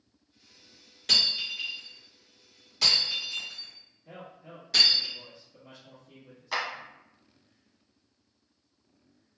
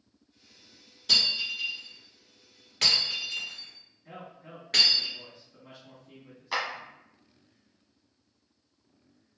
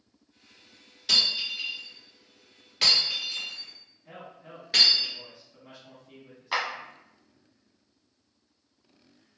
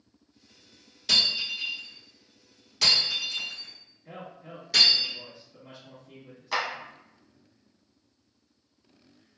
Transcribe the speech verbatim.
Help, help, said the voice, but much more feebly this time.